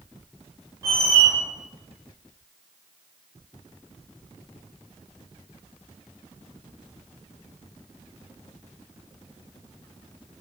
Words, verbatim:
(no speech)